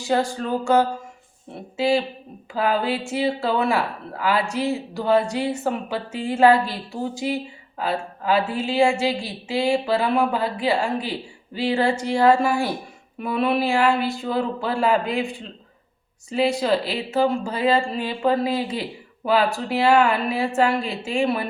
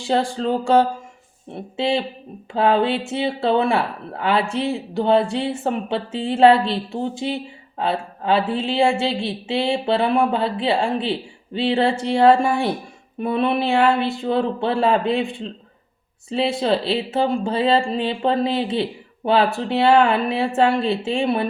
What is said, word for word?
श्लोक ते फावेची कवना आजी ध्वजी संपत्ती लागी तुची आदिलिया जगी ते परमभाग्य अंगी विरचिया नाही म्हणून या विश्वरूप लाभे श्लेष एथम भयात नेप नेघे वाचून या अन्य चांगे ते मन